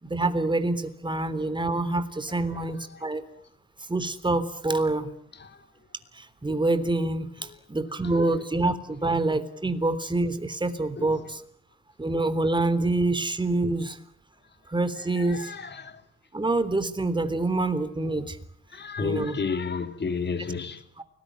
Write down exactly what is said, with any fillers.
they have a wedding to plan. You now have to send money to buy food stuff for the wedding, the clothes. You have to buy like three boxes, a set of box, you know, Hollandies, shoes, purses, and all those things that a woman would need, you know. Okay, okay, yes, yes.